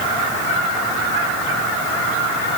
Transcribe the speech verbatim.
(no speech)